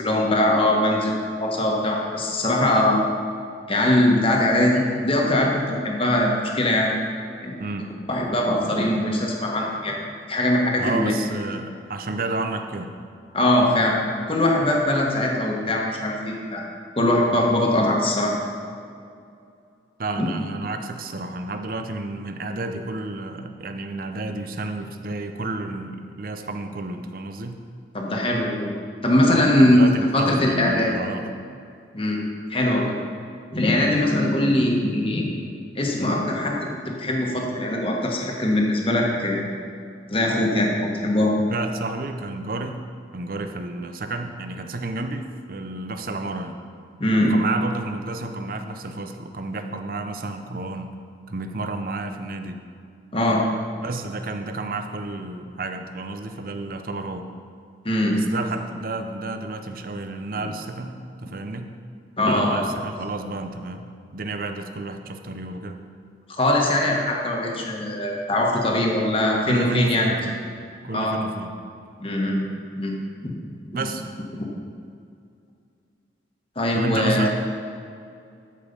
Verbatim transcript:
لهم بقى اه بنزل خلاصه وبتاع. بس الصراحه العيال بتاعت اعدادي دي اكتر عيال كنت بحبها. المشكله يعني إن امم. كنت بحبها باخرين مش اسمع عنهم يعني. دي حاجه من الحاجات اه اللي بس آه، عشان بعيد عنك كده. اه فعلا كل واحد بقى في بلد ساعتها وبتاع مش عارف ايه. كل واحد بقى في بلد قطعت الصراحه. لا انا انا عكسك الصراحه. انا لحد دلوقتي من من اعدادي كل، يعني من اعدادي وثانوي وابتدائي كل ليا اصحاب من كله، انت فاهم قصدي؟ طب ده حلو. طب مثلا لحد دلوقتي في فتره محتفظ بيهم الاعداد. على طول. امم حلو والله. في الاعدادي مثلا قول لي اسم اكتر حد كنت بتحبه في فتره الاعداد واكتر صاحب كان بالنسبه لك زي اخوك يعني او بتحبه. واحد صاحبي كان جاري، كان جاري في السكن، يعني كان ساكن جنبي في نفس العماره يعني. وكان امم معايا برضه في المدرسه، وكان معايا في نفس الفصل، وكان بيحفظ معايا مثلا القران، كان بيتمرن معايا في النادي. اه بس ده كان ده كان معايا في كل حاجه، انت فاهم قصدي؟ فده اللي يعتبر هو. بس ده امم لحد ده ده دلوقتي مش قوي لان نقل السكن، انت فاهمني؟ بعد ما نقل اه السكن خلاص بقى، انت فاهم، الدنيا بعدت، كل واحد شاف طريقه وكده. خالص يعني حتى ما بقتش تعرف له طريق ولا فين كل فين وفين يعني مثلا. اه، كل فين اه وفين. امم أمم. بس طب طيب و انت مثلا